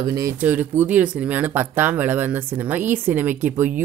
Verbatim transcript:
അഭിനയിച്ച ഒരു പുതിയൊരു സിനിമയാണ് പത്താം വിളവ് എന്ന സിനിമ. ഈ സിനിമയ്ക്ക് ഇപ്പോൾ